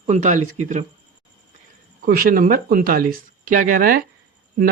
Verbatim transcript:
उनतालीस की तरफ। क्वेश्चन नंबर उनतालीस क्या कह रहा है,